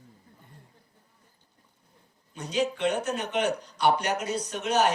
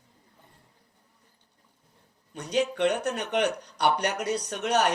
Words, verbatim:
म्हणजे कळत नकळत आपल्याकडे सगळं आहे